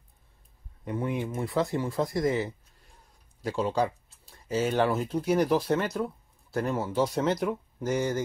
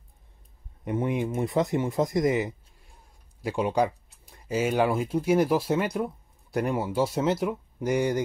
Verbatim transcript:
Es muy, muy fácil, muy fácil de, de colocar. Eh, la longitud tiene doce metros. Tenemos doce metros de, de